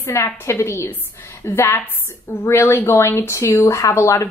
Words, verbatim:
and activities, that's really going to have a lot of